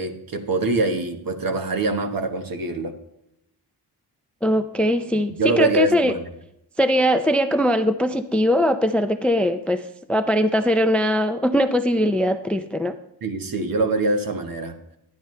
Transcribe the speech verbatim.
que podría y pues trabajaría más para conseguirlo. Ok, sí, Yo sí lo creo vería que de esa sería, forma. sería, sería como algo positivo, a pesar de que pues aparenta ser una, una posibilidad triste, ¿no? Sí, sí, yo lo vería de esa manera.